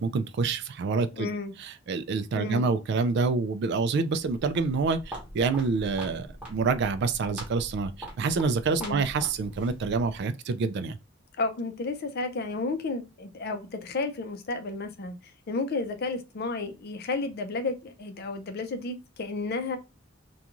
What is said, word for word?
ممكن تخش في حوارات ال إمم. ال الترجمة إمم. والكلام ده، وبيبقى وظيفة بس المترجم إن هو يعمل مراجعة بس على الذكاء الاصطناعي، باحس إن الذكاء الاصطناعي إمم. حسِّن كمان الترجمة وحاجات كتير جدًا يعني. آه، كنت لسه هاسألك يعني ممكن ت أو تتخيل في المستقبل مثلًا إن ممكن الذكاء الاصطناعي يخلّي الدبلجة أو الدبلجة دي كإنها